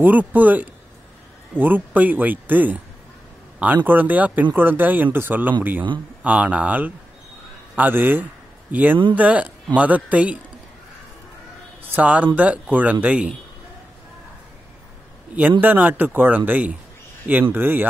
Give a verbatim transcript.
உறுப்பு உறுப்பை வைத்து ஆண் குழந்தையா பெண் குழந்தையா என்று சொல்ல முடியும். ஆனால் அது எந்த மதத்தை சார்ந்த குழந்தை, எந்த நாட்டு குழந்தை என்று